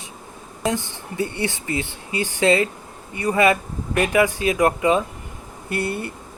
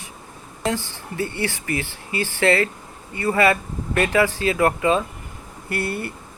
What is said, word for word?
the speech. He said, "You had better see a doctor." He